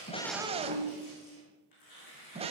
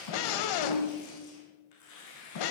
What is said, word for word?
(no speech)